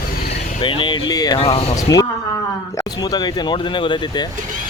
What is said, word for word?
ಬೆಣ್ಣೆ ಇಡ್ಲಿ ಸ್ಮೂತ್ ಸ್ಮೂತಾಗಿ ಐತೆ, ನೋಡಿದ್ರೆ ಗೊತ್ತೈತೆ.